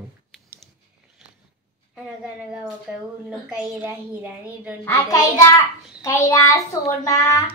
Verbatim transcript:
అనగనగా ఒక ఊర్లో కైరా హీరా అని రెండు కైరా కైరా సోనా